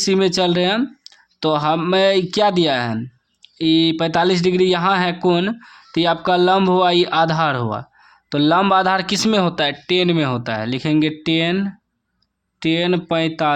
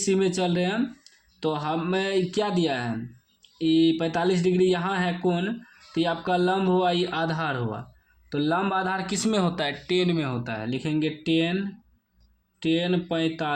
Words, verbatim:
सी में चल रहे हैं तो हमें क्या दिया है, ये पैंतालीस डिग्री यहाँ है कोण, तो ये आपका लंब हुआ, ये आधार हुआ। तो लंब आधार किस में होता है, टेन में होता है। लिखेंगे टेन टेन पैंतालीस